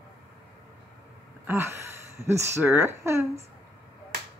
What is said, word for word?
Uh, it sure has.